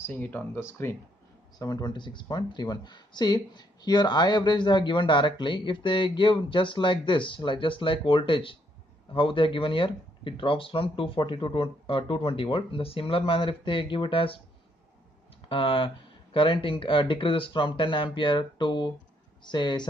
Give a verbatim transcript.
seeing it on the screen, seven twenty-six point three one. See here, I average they are given directly. If they give just like this, like just like voltage, how they are given here, it drops from two forty to uh, two twenty volt. In the similar manner, if they give it as uh, current in, uh, decreases from ten ampere to say